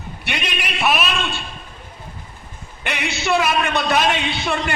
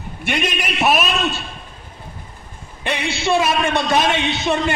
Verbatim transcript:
જે જે કંઈ થવાનું છે એ ઈશ્વર આપણે બધાને ઈશ્વરને